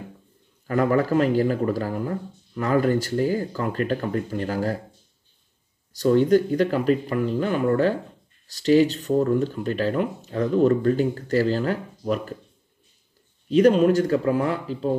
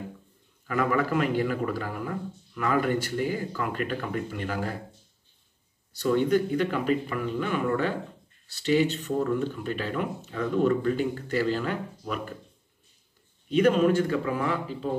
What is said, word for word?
ஆனால் வழக்கமாக இங்கே என்ன கொடுக்குறாங்கன்னா நாலு இன்ச்லேயே கான்க்ரீட்டை கம்ப்ளீட் பண்ணிடுறாங்க. ஸோ இது இதை கம்ப்ளீட் பண்ணிங்கன்னா நம்மளோட ஸ்டேஜ் ஃபோர் வந்து கம்ப்ளீட் ஆகிடும். அதாவது ஒரு பில்டிங்க்கு தேவையான ஒர்க்கு. இதை முடிஞ்சதுக்கப்புறமா இப்போ